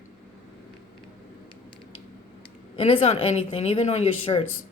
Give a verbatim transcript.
And it's on anything, even on your shirts.